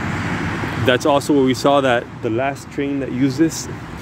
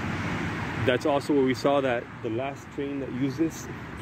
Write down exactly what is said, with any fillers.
That's also where we saw that the last train that used this